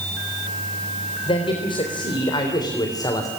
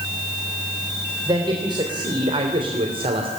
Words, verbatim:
Then if you succeed, I wish you would sell us